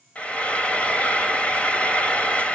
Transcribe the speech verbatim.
(no speech)